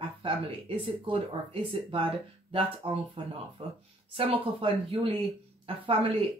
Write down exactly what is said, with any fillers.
a family. Is it good or is it bad? That on for now. Some of you, a family